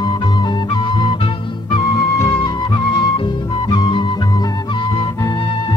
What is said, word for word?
(no speech)